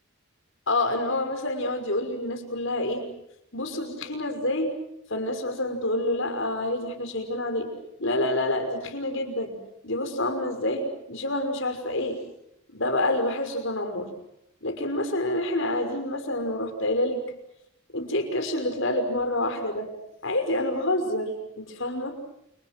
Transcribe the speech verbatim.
اه، ان هو مثلا يقعد يقول للناس كلها ايه، بصوا دي تخينه ازاي، فالناس مثلا تقول له لا عادي احنا شايفين عليه، لا لا لا لا دي تخينه جدا، دي بص عامله ازاي، دي شبه مش عارفه ايه. ده بقى اللي بحسه تنمر. لكن مثلا احنا قاعدين مثلا ورحت قايله لك انت ايه الكرش اللي طلع لك مره واحده ده، عادي انا بهزر، انت فاهمه.